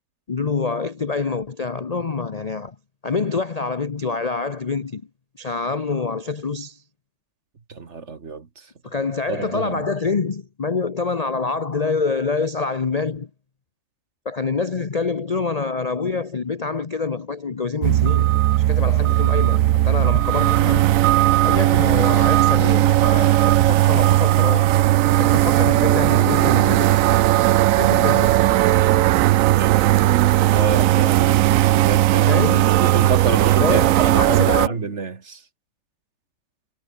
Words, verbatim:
قالوا له اكتب قايمه وبتاع، قال لهم يعني امنت واحد على بنتي وعلى عرض بنتي مش هامنه على شويه فلوس. يا نهار ابيض. فكان ساعتها طلع اه بعدها ترند: من يؤتمن على العرض لا لا يسأل عن المال. فكان الناس بتتكلم، قلت لهم انا انا ابويا في البيت عامل كده، من اخواتي متجوزين من سنين مش كاتب على حد فيهم قايمه، حتى انا لما كبرت قال لي يا ابني هو هيحصل ايه؟ حصل حصل خلاص. لكن الفتره اللي فاتت يعني الدنيا كانت بتفرق جامد يعني. اه يعني بجد فاهم؟ الفترة اللي فاتت اللي هو دي كانت على حسب حاجة عند الناس.